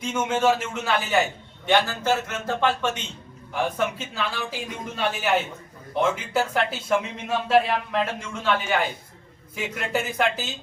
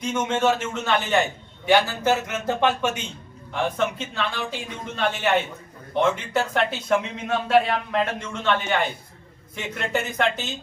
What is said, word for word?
तीन उमेदवार निवडून आलेले आहेत. त्यानंतर ग्रंथपालपदी संकित नानावटे निवडून आलेले आहेत. ऑडिटर साठी शमीम इनामदार या मॅडम निवडून आलेल्या आहेत. सेक्रेटरी साठी